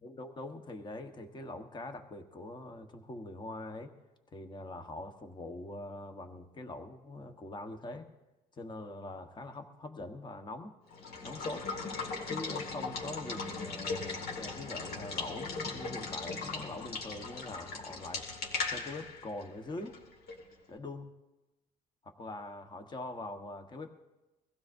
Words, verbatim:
Đúng đúng đúng, thì đấy thì cái lẩu cá đặc biệt của trong khu người Hoa ấy thì là họ phục vụ ờ, bằng cái lẩu cù lao như thế, cho nên là khá là hấp hấp dẫn và nóng nóng sốt, chứ không có dùng ờ, cái loại lẩu như hiện tại các món lẩu bình thường, nghĩa là họ lại cho cái bếp cồn ở dưới để đun, hoặc là họ cho vào ờ, cái bếp